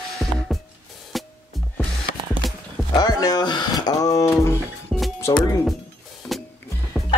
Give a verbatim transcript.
All right now, um, so we're gonna